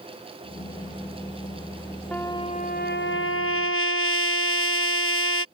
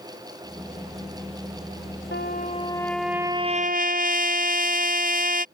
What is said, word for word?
(no speech)